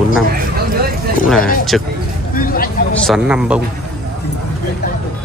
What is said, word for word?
bốn năm cũng là trực xoắn năm bông.